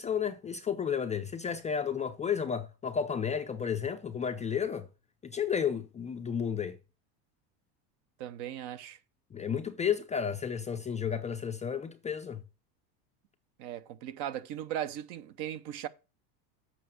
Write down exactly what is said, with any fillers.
Né? Esse foi o problema dele. Se ele tivesse ganhado alguma coisa, uma, uma Copa América, por exemplo, como artilheiro, ele tinha ganho do mundo aí. Também acho. É muito peso, cara. A seleção, assim, jogar pela seleção é muito peso. É complicado. Aqui no Brasil tem, tem puxado